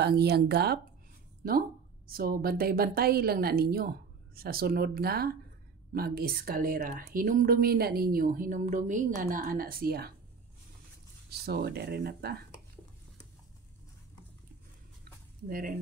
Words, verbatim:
ang iyang gap, no? So bantay-bantay lang na ninyo sa sunod nga mag-eskalera. Hinumdumi na ninyo, hinumdumi nga na ana siya. So dere na ta. Dere